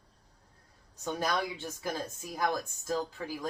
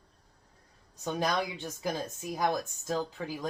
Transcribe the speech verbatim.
So now you're just going to see how it's still pretty liquid.